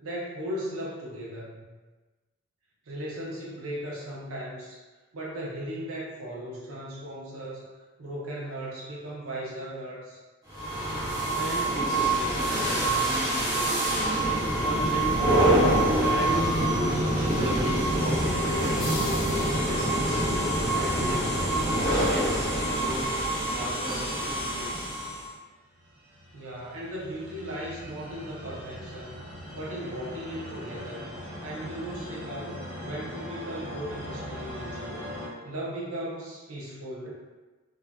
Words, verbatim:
that holds love together. Relationship break us sometimes, but the healing that follows transforms us. Broken hearts become wiser hearts. And peace returns when contentment arises in the midst of disease. Happiness grows faster in peace. Yeah, and the beauty lies not in the perfection, but in walking it together. And you know, Srikant, when two people grow emotionally mature, love becomes peaceful.